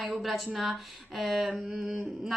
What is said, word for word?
ubrać na, na